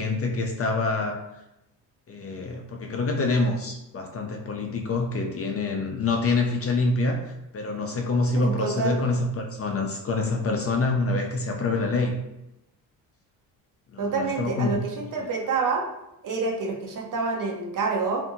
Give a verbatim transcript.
gente que estaba, eh, porque creo que tenemos bastantes políticos que tienen, no tienen ficha limpia, pero no sé cómo se iba a proceder con Total, esas personas, con esas personas una vez que se apruebe la ley. No, no estaba totalmente. A lo que como... yo interpretaba era que los que ya estaban en cargo